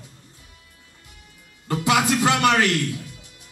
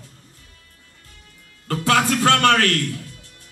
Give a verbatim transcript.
The party primary.